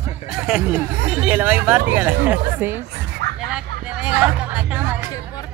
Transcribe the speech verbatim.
Que lo va a ir Marty, cara. Sí. Le va, le va a llegar hasta la cama.